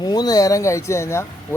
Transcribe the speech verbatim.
മൂന്ന് നേരം കഴിച്ചു കഴിഞ്ഞാൽ